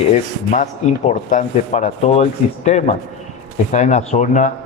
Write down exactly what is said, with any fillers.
es más importante para todo el sistema. Está en la zona